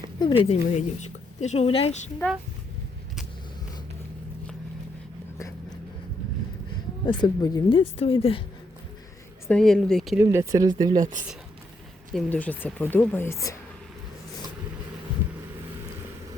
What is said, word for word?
Добрий день, моя дівчинка. Ти що, гуляєш? Да. У нас тут будівництво йде. Знаю, є люди, які люблять це роздивлятися. Їм дуже це подобається.